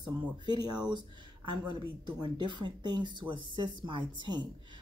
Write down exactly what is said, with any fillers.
some more videos. I'm going to be doing different things to assist my team.